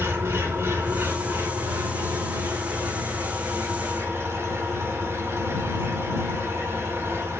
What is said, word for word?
(no speech)